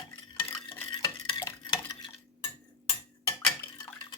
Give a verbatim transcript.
(no speech)